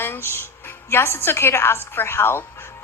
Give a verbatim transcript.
Yes, it's okay to ask for help,